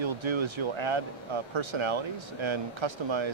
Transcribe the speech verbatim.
you'll do is you'll add uh, personalities and customize